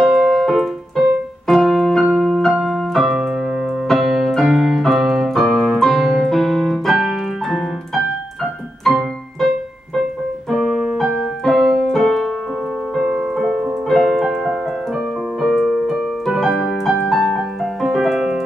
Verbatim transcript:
(no speech)